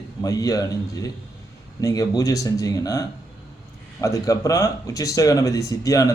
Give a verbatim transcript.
மைய அணிஞ்சு நீங்கள் பூஜை செஞ்சீங்கன்னா அதுக்கப்புறம் உச்சிஷ்ட கணபதி சித்தியான